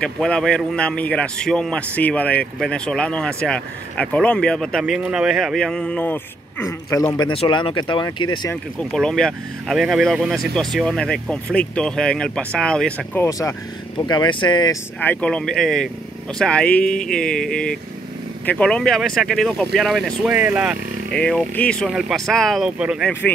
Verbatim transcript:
que pueda haber una migración masiva de venezolanos hacia a Colombia. También una vez habían unos perdón, venezolanos que estaban aquí, decían que con Colombia habían habido algunas situaciones de conflictos en el pasado y esas cosas, porque a veces hay Colombia, eh, o sea, hay eh, eh, que Colombia a veces ha querido copiar a Venezuela eh, o quiso en el pasado, pero en fin.